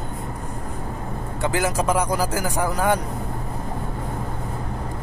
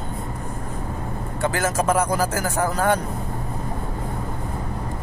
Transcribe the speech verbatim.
Kabilang kabarako natin nasa unahan.